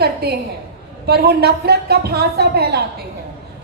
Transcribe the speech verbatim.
करते हैं पर वो नफरत का फांसा फैलाते हैं।